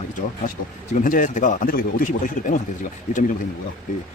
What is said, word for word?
있죠. 하나씩 또 지금 현재 상태가 반대쪽에 그 오디오 십오 저희 휴대를 빼놓은 상태에서 지금 일 점 일 정도 되는 거고요. 그